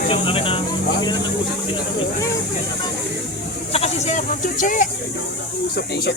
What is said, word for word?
Yung akin na, nag-usap sila kami. Tsaka si Sir, Chuchi! Usap-usap.